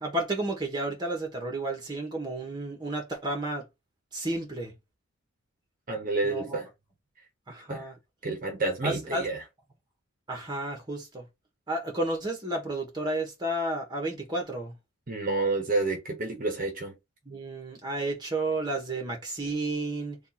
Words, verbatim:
Aparte como que ya ahorita las de terror igual siguen como un, una trama simple. Ándale, no. fa... Ajá. Que el fantasmita as, as... ya. Ajá, justo. Ah, ¿conoces la productora esta A veinticuatro? No, o sea, ¿de qué películas ha hecho? Mm, ha hecho las de Maxine,